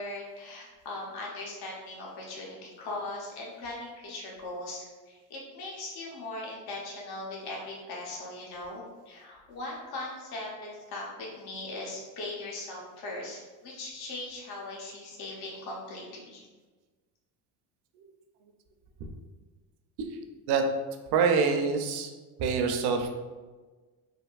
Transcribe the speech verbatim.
um, understanding opportunity cost, and planning future goals. It makes you more intentional with every peso, you know. One concept that stuck with me is pay yourself first, which changed how I see saving completely. That phrase, pay yourself